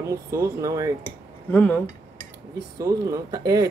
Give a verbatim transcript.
Almoçoso não, é... Mamão. Viçoso não. Tá, é,